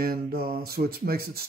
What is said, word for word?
And uh, so it makes it